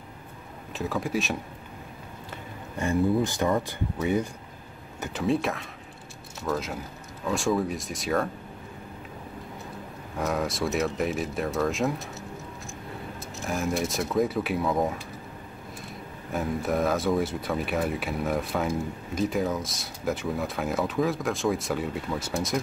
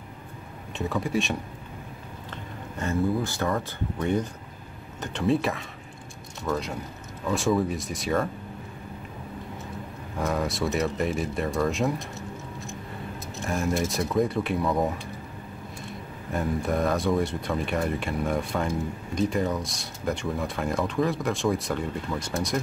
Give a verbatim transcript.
to the competition. And we will start with the Tomica version, also released this year. Uh, so they updated their version, and it's a great looking model. And uh, as always with Tomica, you can uh, find details that you will not find in Hot Wheels, but also it's a little bit more expensive.